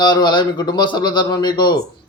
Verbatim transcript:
అలాగే మీ కుటుంబ సభ్యుల తరఫున మీకు